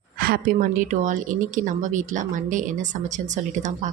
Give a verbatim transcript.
Happy Monday to all. இன்றைக்கி நம்ம வீட்டில் மண்டே என்ன சமைச்சேன்னு சொல்லிட்டு தான் பார்க்க